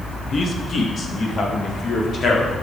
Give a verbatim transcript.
These geeks need having a fear of terror.